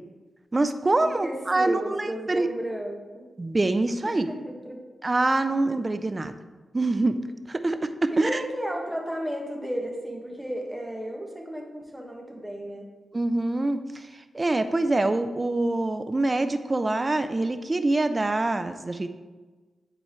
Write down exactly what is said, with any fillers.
Mas como? Ah, não Esqueceu, está lembrei. sem branco. Bem isso aí. Ah, não lembrei de nada. E como é que é o tratamento dele, assim? Porque, eh, eu não sei como é que funciona muito bem, né. Uhum. É, pois é, o o o médico lá, ele queria dar as